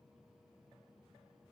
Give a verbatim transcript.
(no speech)